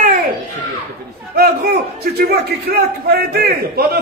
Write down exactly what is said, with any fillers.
Hey ah gros, si tu vois qu'il claque, va aider.